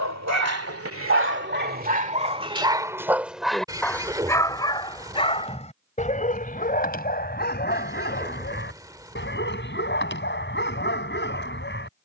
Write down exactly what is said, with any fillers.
(no speech)